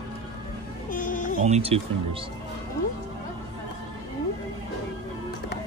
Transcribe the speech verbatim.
Only two fingers.